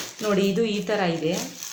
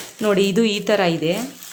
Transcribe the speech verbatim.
ನೋಡಿ ಇದು ಈ ಥರ ಇದೆ.